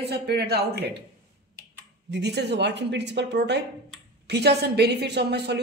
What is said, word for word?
is paid at the outlet. This is the working principle prototype. Features and benefits of my solution.